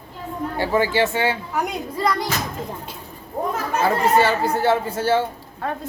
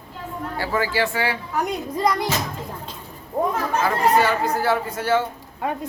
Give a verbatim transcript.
এরপরে কি আছে? আমি হুজুর আমি। আর পিছে আর পিছে যাও, আর পিছে যাও।